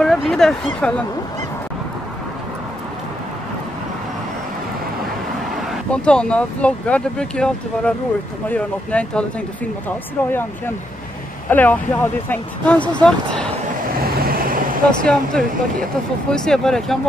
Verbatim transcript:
Det blir det for kvelden nå. Spontana vloggar, det brukar ju alltid vara roligt om man gör något när jag inte hade tänkt att filma alls idag egentligen. Eller ja, jag hade ju tänkt. Men som sagt, jag ska hämta ut paketet och får vi se vad det kan vara.